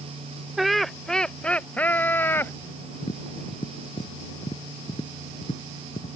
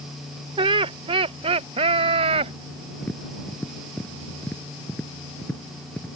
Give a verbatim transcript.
(no speech)